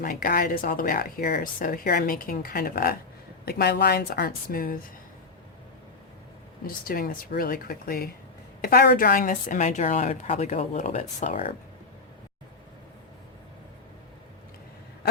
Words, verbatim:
My guide is all the way out here, so here I'm making kind of a, like my lines aren't smooth. I'm just doing this really quickly. If I were drawing this in my journal, I would probably go a little bit slower.